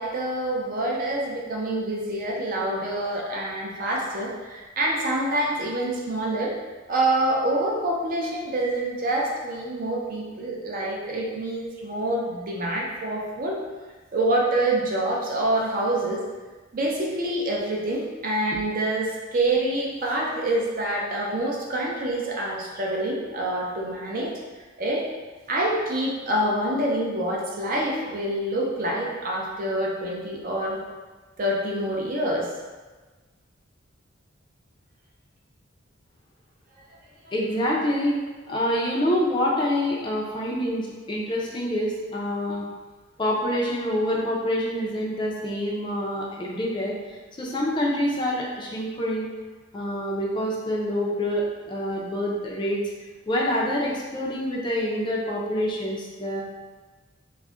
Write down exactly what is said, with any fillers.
The world is becoming busier, louder, and faster, and sometimes even smaller. Uh, overpopulation doesn't just mean more people, like it means more demand for food, water, jobs, or houses, basically everything. And the scary part is that uh, most countries are struggling uh, to manage it. I keep uh, wondering what life will look like after twenty or thirty more years. Exactly. Uh, you know what I uh, find in- interesting is uh, population overpopulation isn't the same uh, everywhere. So some countries are shrinking uh, because the low bir- uh, birth rates, while other exploding with the younger populations. The